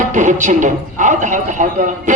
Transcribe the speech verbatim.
ಹೆಚ್ಚಿಲ್ಲ. ಹೌದು ಹೌದು ಹೌದು